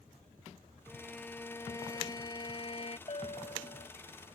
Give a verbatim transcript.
(no speech)